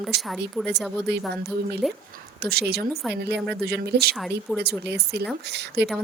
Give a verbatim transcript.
আমরা শাড়ি পরে যাব দুই বান্ধবী মিলে। তো সেই জন্য ফাইনালি আমরা দুজন মিলে শাড়ি পরে চলে এসেছিলাম। তো এটা